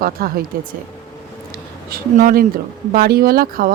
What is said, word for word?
কথা হইতেছে। নরেন্দ্র, বাড়িওয়ালা খাওয়া